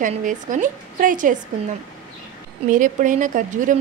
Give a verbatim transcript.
వేసుకొని ఫ్రై చేసుకుందాం. మీరు ఎప్పుడైనా ఖర్జూరం